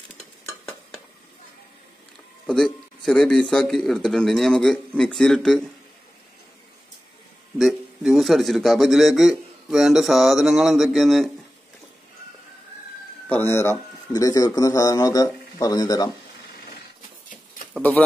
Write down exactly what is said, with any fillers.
അത് ചെറിയ പീസാക്കി എടുത്തിട്ടുണ്ട്. ഇനി നമുക്ക് മിക്സിയിലിട്ട് ഇത് ജ്യൂസ് അടിച്ചെടുക്കാം. അപ്പൊ ഇതിലേക്ക് വേണ്ട സാധനങ്ങൾ എന്തൊക്കെയെന്ന് പറഞ്ഞു തരാം. ഇതിലേക്ക് ചേർക്കുന്ന സാധനങ്ങളൊക്കെ പറഞ്ഞു തരാം. അപ്പൊ